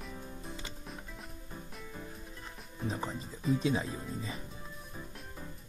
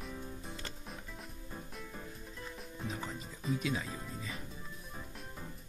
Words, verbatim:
こんな感じで浮いてないようにね